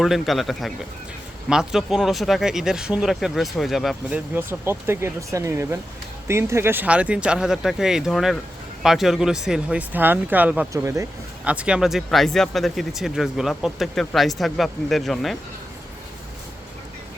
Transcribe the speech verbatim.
Golden কালারটা থাকবে। মাত্র পনেরোশো টাকায় ঈদের সুন্দর একটা ড্রেস হয়ে যাবে আপনাদের। ভিউয়ার্সরা প্রত্যেকে এই ড্রেসটা নিয়ে নেবেন। তিন থেকে সাড়ে তিন চার হাজার টাকায় এই ধরনের পার্টিওয়ারগুলো সেল হয় স্থান কাল পাত্র ভেদে। আজকে আমরা যে প্রাইসে আপনাদেরকে দিচ্ছি ড্রেসগুলো প্রত্যেকটার প্রাইস থাকবে আপনাদের জন্য